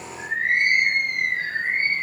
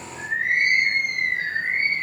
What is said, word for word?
(no speech)